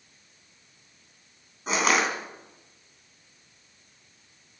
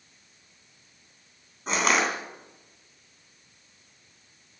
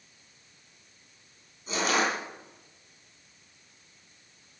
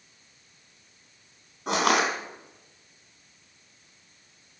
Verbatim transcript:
(no speech)